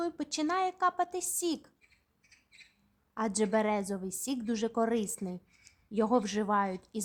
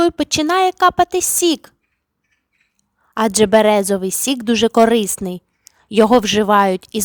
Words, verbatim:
починає капати сік. Адже березовий сік дуже корисний. Його вживають із